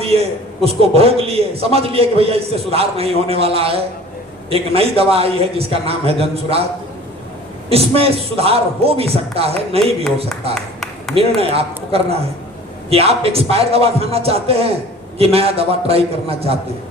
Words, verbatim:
दिए, उसको भोग लिए, समझ लिए कि भैया इससे सुधार नहीं होने वाला है। एक नई दवा आई है जिसका नाम है जनसुराज। इसमें सुधार हो भी सकता है, नहीं भी हो सकता है। निर्णय आपको करना है कि आप एक्सपायर दवा खाना चाहते हैं कि नया दवा ट्राई करना चाहते हैं।